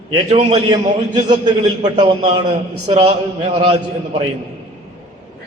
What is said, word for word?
ഏറ്റവും വലിയ മുഅ്ജിസത്തുകളിൽപ്പെട്ട ഒന്നാണ് ഇസ്രാ മിഅ്റാജ് എന്ന് പറയുന്നത്.